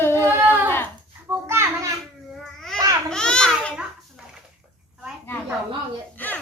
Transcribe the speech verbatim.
โบก้ามันนะก้ามันตายเลยเนาะเอาไว้ง่ายเดี๋ยวน้องเยอะ